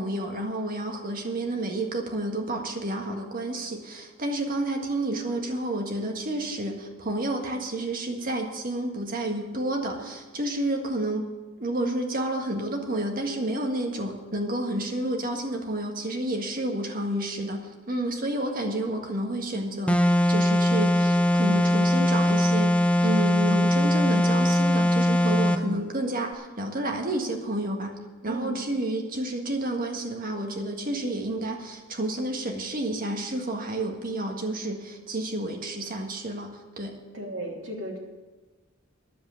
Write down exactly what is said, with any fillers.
朋友，然后我要和身边的每一个朋友都保持比较好的关系。但是刚才听你说了之后，我觉得确实朋友他其实是在精不在于多的，就是可能如果说交了很多的朋友，但是没有那种能够很深入交心的朋友，其实也是无长于事的。嗯，所以我感觉我可能会选择就是去可能重新找一些嗯能真正的交心的，就是和我可能更加聊得来的一些朋友吧。然后至于就是这段关系的话，我觉得确实也应该重新的审视一下，是否还有必要就是继续维持下去了。对对，这个